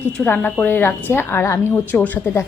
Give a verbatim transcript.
কিছু রান্না করে রাখছে আর আমি হচ্ছে ওর সাথে দেখা